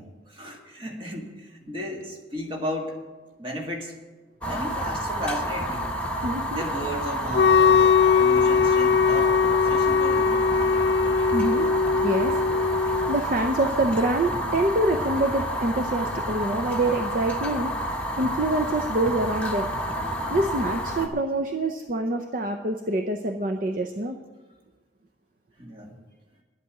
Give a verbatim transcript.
They speak about benefits and so passionately. Their words of mouth show emotion, strength, or obsession for the product. Mhm. Yes, the fans of the brand tend to recommend it enthusiastically, you know, while their excitement influences those around them. This natural promotion is one of the Apple's greatest advantages, no? Yeah.